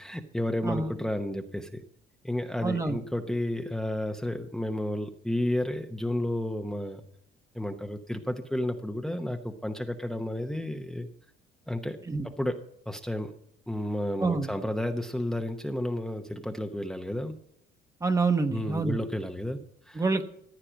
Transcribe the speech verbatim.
ఆ! ఎవరేమనుకుంటారా అని జెప్పేసి. ఇంగ అది అవునవును. ఇంకోటి ఆహ్, సరే మేము ఈ ఇయరే జూన్‌లో మా ఏమంటారు తిరుపతికి వెళ్ళినప్పుడు గూడా నాకు పంచ కట్టడం అనేది అంటే హ్మ్. అప్పుడే ఫస్ట్ టైమ్. హ్మ్. మనకి ఓహో! సాంప్రదాయ దుస్తులు ధరించి మనము తిరుపతిలోకి వెళ్ళాలి గదా! అవునవునండి. హ్మ్. అవును. గుళ్ళోకెళ్ళాలి గదా! గుళ్ళకి